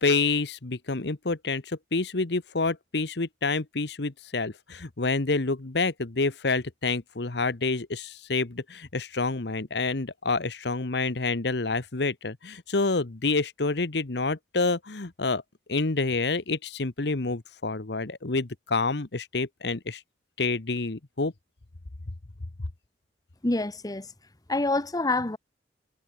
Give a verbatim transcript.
peace become important. So peace with effort, peace with time, peace with self. When they looked back, they felt thankful. Hard days shaped a strong mind, and a strong mind handle life better. So the story did not uh, uh, end here. It simply moved forward with calm step and steady hope. Yes, yes. I also have